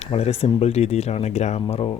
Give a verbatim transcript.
വളരെ സിമ്പിൾ രീതിയിലാണ് ഗ്രാമറോ